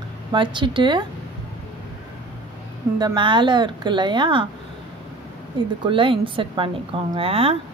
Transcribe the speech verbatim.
வச்சுட்டு இந்த மேலே இருக்கு இல்லையா இதுக்குள்ளே இன்செர்ட் பண்ணிக்கோங்க.